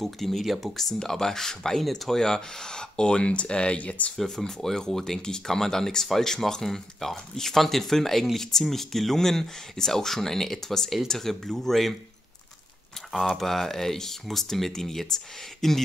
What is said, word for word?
Book, die Mediabooks sind aber schweineteuer und äh, jetzt für fünf Euro, denke ich, kann man da nichts falsch machen. Ja, ich fand den Film eigentlich ziemlich gelungen, ist auch schon eine etwas ältere Blu-ray, aber äh, ich musste mir den jetzt in die